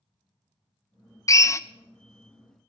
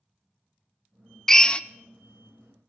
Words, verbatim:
(no speech)